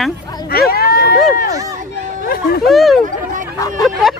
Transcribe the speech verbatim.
Ayo. Ayo.